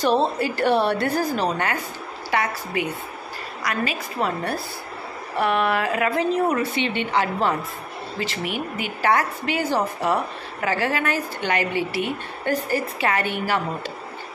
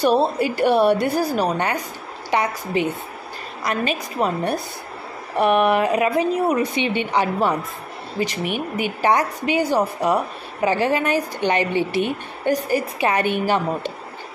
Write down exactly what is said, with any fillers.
So it uh, this is known as tax base. And next one is uh, revenue received in advance, which means the tax base of a recognized liability is its carrying amount.